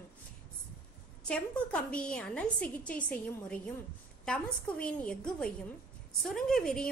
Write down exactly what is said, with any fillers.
செம்பு கம்பியை அனல் சிகிச்சை செய்யும் முறையும் டமஸ்குவின் எஃகுவையும் சுருங்கி விரியும்